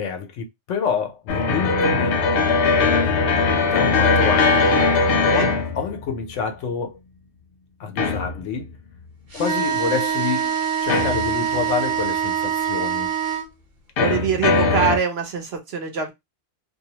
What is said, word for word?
Perché però ho ricominciato ad usarli quasi volessi cercare di ritrovare quelle sensazioni. Volevi rievocare una sensazione già